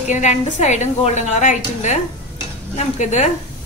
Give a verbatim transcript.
രണ്ട് സൈഡും golden colour ആയിട്ടുണ്ട്. നമുക്കിത്